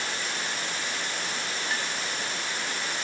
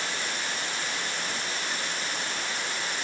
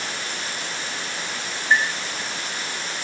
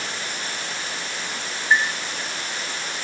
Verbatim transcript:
(no speech)